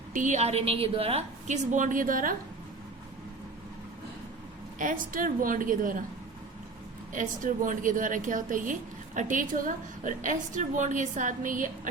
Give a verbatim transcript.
T RNA के द्वारा, किस बॉन्ड के द्वारा? एस्टर बॉन्ड के द्वारा। एस्टर बॉन्ड के द्वारा क्या होता है, ये अटैच होगा और एस्टर बॉन्ड के साथ में ये